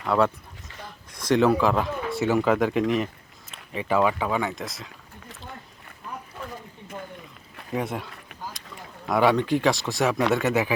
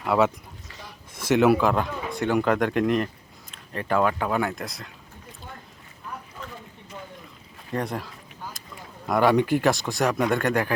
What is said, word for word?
আবার শ্রীলঙ্কারা শ্রীলঙ্কাদেরকে নিয়ে এই টাওয়ারটা বানাইতেছে, ঠিক আছে। আর আমি কি কাজ করছি আপনাদেরকে দেখাই।